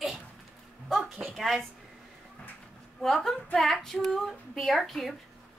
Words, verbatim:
Okay, guys. Welcome back to B R Cubed.